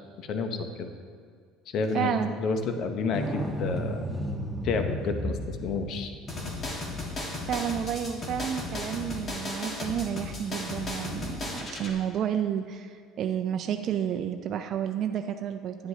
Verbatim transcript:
مش هنوصل كده. شايف إن الناس فعلًا. اللي وصلت قبلينا أكيد تعبوا بجد ما استسلموش. فعلًا والله وفعلًا كلام معاك يعني ريحني جدًا يعني عشان موضوع ال المشاكل اللي بتبقى حوالين الدكاترة البيطريين